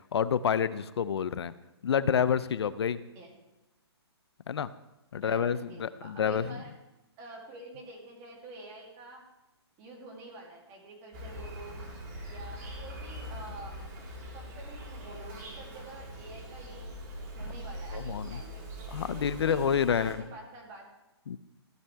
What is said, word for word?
Auto pilot जिसको बोल रहे हैं, मतलब ड्राइवर्स की जॉब गई है ना, ड्राइवर्स ड्राइवर्स फील्ड में देखने जाए तो एआई का यूज होने ही वाला है, एग्रीकल्चर बोलो या कोई भी सेक्टर में तुम बोलो, सब जगह एआई का यूज होने ही वाला है आज के टाइम में। हाँ धीरे धीरे हो ही रहे हैं। पाँच साल बाद